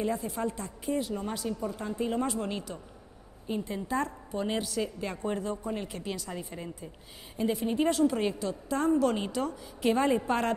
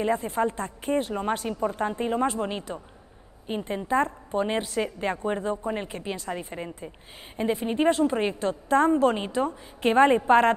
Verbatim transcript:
¿Qué le hace falta? ¿Qué es lo más importante y lo más bonito? Intentar ponerse de acuerdo con el que piensa diferente. En definitiva, es un proyecto tan bonito que vale para